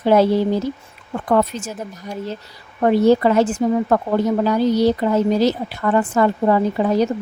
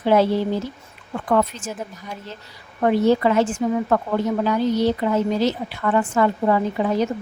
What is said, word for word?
कढ़ाई है ये मेरी और काफ़ी ज़्यादा भारी है। और ये कढ़ाई जिसमें मैं पकौड़ियाँ बना रही हूँ, ये कढ़ाई मेरी अठारह साल पुरानी कढ़ाई है। तो